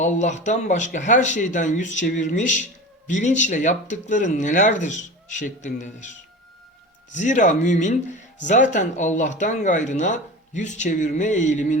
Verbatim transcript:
Allah'tan başka her şeyden yüz çevirmiş, bilinçle yaptıkların nelerdir şeklindedir. Zira mümin zaten Allah'tan gayrına yüz çevirme eğilimin